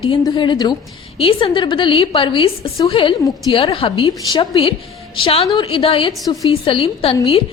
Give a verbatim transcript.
ಎಂದು ಹೇಳಿದರು. ಈ ಸಂದರ್ಭದಲ್ಲಿ ಪರ್ವೀಸ್, ಸುಹೇಲ್, ಮುಕ್ತಿಯಾರ್, ಹಬೀಬ್, ಶಬ್ಬೀರ್, ಶಾನೂರ್, ಇದಾಯತ್, ಸುಫಿ, ಸಲೀಂ, ತನ್ವೀರ್,